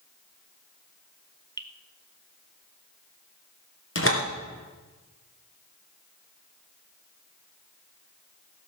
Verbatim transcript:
(no speech)